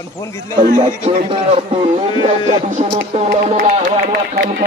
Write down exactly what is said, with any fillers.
phone घेतला